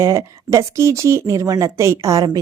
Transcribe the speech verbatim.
டஸ்கீஜி நிறுவனத்தை ஆரம்பித்தார்.